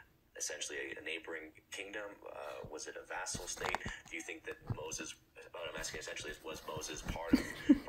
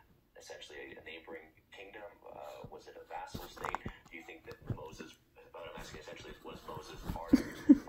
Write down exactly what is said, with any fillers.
essentially a, a neighboring kingdom? Uh, was it a vassal state? Do you think that Moses, what I'm asking essentially, was Moses part of